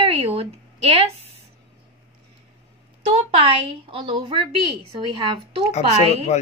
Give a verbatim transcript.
period is two pi all over b. So we have two pi